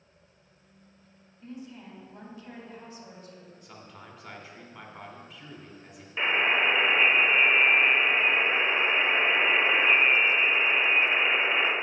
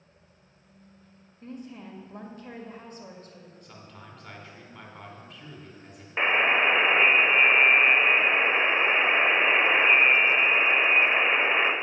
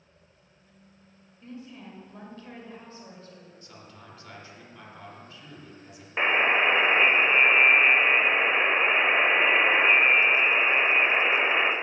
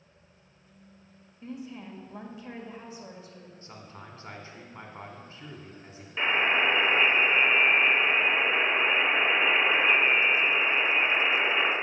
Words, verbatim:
In his hand, Lund carried the house artistry. Sometimes I treat my body purely as a...